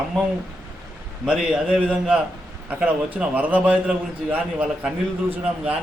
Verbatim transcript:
ఖమ్మం మరి అదేవిధంగా అక్కడ వచ్చిన వరద బాధితుల గురించి కానీ వాళ్ళ కన్నీళ్ళు చూసడం కానీ